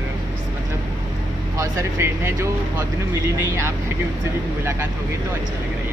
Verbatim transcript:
मतलब बहुत सारे फ्रेंड हैं जो बहुत दिनों मिली नहीं, आप क्या कि उनसे भी मुलाकात हो गई तो अच्छा लग रहा है।